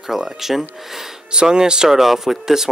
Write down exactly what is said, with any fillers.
collection. So I'm going to start off with this one.